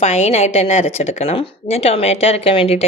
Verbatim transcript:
ഫൈനായിട്ട് തന്നെ അരച്ചെടുക്കണം. ഞാൻ ടൊമാറ്റോ അരയ്ക്കാൻ വേണ്ടിയിട്ട്